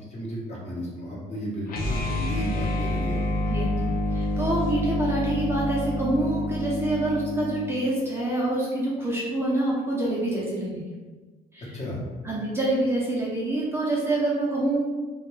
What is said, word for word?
कि मुझे कहानी सुनो, आप तो ये बिल्कुल नई बात बोल रही हो। जी। तो मीठे पराठे की बात ऐसे कहूँ कि जैसे अगर उसका जो टेस्ट है और उसकी जो खुशबू है ना आपको जलेबी जैसी लगेगी। अच्छा, हाँ जी, जलेबी जैसी लगेगी। तो जैसे अगर मैं कहूँ